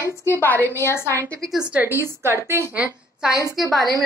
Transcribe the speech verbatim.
science के बारे में या साइंटिफिक स्टडीज करते हैं, साइंस के बारे में